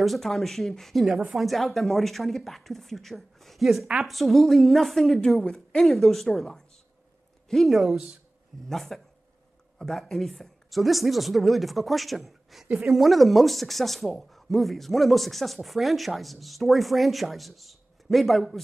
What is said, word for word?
There's a time machine. He never finds out that Marty's trying to get back to the future. He has absolutely nothing to do with any of those storylines. He knows nothing about anything. So this leaves us with a really difficult question. If in one of the most successful movies, one of the most successful franchises, story franchises, made by